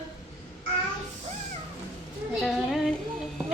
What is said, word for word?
Ta-da!